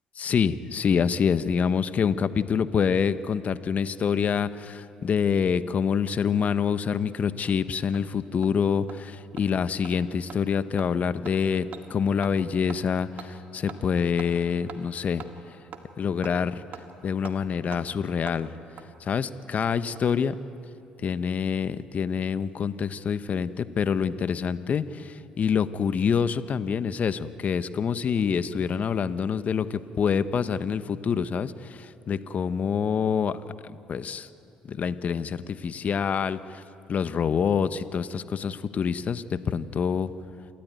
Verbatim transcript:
Sí, sí, así es. Digamos que un capítulo puede contarte una historia de cómo el ser humano va a usar microchips en el futuro y la siguiente historia te va a hablar de cómo la belleza se puede, no sé, lograr de una manera surreal. ¿Sabes? Cada historia tiene, tiene un contexto diferente, pero lo interesante y lo curioso también es eso, que es como si estuvieran hablándonos de lo que puede pasar en el futuro, ¿sabes? De cómo, pues, la inteligencia artificial, los robots y todas estas cosas futuristas de pronto